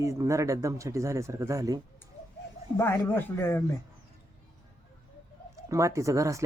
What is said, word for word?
नरड्यात दमछाटी झाल्यासारखं झाले. बाहेर बसलोय आम्ही. मातीचं घर असल्या